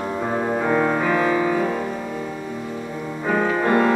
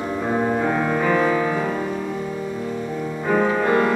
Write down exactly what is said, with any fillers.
(no speech)